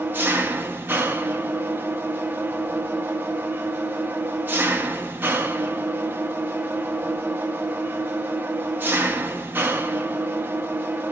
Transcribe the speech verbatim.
(no speech)